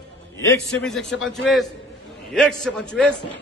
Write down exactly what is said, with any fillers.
एकशे वीस एकशे पंचवीस एकशे पंचवीस